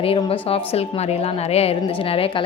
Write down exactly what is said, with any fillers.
ரொம்ப soft silk மாதிரிலாம் நிறையா இருந்துச்சு. நிறைய கலெக்ஷன்